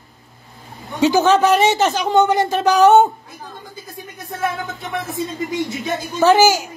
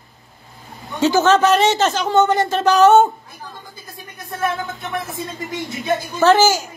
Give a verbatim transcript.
Dito ka pare, tapos ako mawalan ng trabaho. Ikaw naman din kasi may kasalanan, ba't ka pala kasi nagbibideo dyan? Pare,